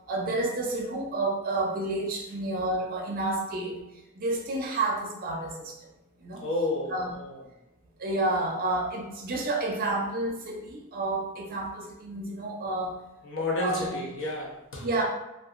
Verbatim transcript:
Uh, there is this, you know, uh, uh, village near uh, in our state. They still have this barter system. You know, Oh, uh, oh. yeah, uh, it's just an example city. Uh, example city means, you know, uh, Modern uh, city, yeah. yeah,